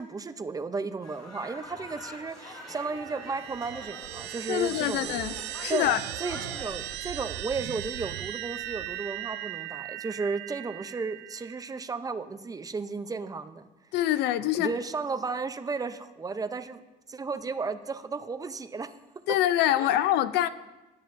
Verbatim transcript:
不是主流的一种文化，因为它这个其实相当于叫 micromanaging 嘛，就是对对对对对，是的。所以这种这种我也是，我觉得有毒的公司有毒的文化不能待，就是这种是其实是伤害我们自己身心健康的。对对对，就是我觉得上个班是为了活着，但是最后结果最后都活不起了。对对对，我然后我干